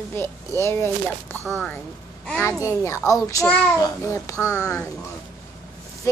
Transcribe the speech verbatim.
They're in the pond, not in the ocean, in the pond.